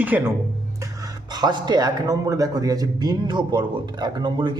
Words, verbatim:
শিখে নেব। ফার্স্টে এক নম্বরে দেখো দেওয়া আছে বিন্ধ্য পর্বত। এক নম্বরে